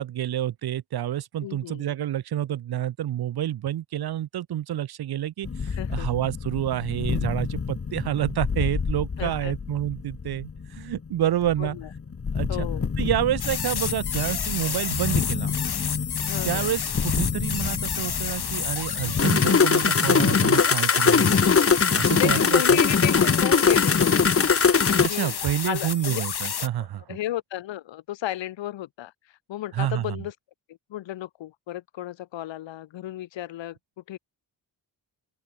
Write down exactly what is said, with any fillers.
गेले होते, त्यावेळेस पण हं, तुमचं हं. त्याच्याकडे लक्ष नव्हतं. त्यानंतर मोबाईल बंद केल्यानंतर तुमचं लक्ष गेलं, की हवा सुरू आहे, झाडाचे पत्ते हलत आहेत, लोकं आहेत म्हणून तिथे. बरोबर हो ना? ना. अच्छा. हो. तर यावेळेस नाही का बघा, ज्यावेळेस तुम्ही मोबाईल बंद केला, हां. त्यावेळेस कुठेतरी मनात असं होतं ना, की अरे त्याची पहिली इरिटेशन होऊन गेली. अच्छा, की पहिले मला होऊन गेलं म्हणजे होतं. हां, हां, हां, हां. हे होता ना, तो सायलेंटवर होता. मग म्हटलं हां, आता हां, हां. बंदच करते. म्हटलं नको, परत कोणाचा कॉल आला, घरून विचारलं कुठे